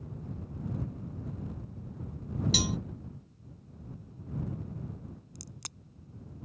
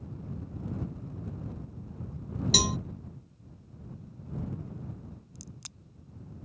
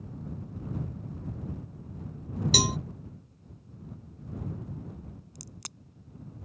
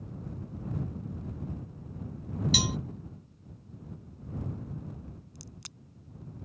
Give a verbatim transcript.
(no speech)